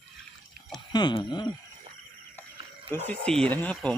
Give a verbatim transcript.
ตัวที่สี่นะครับผม